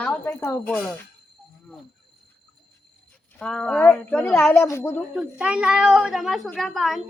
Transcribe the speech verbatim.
આવતો ખબર પડે. હા ચોરી લાવ્યા મુગું તું ચાઈ લાવ્યો તમારા છોકરા બાંધ